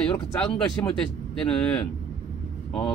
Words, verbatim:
이렇게 작은 걸 심을 때, 때는 어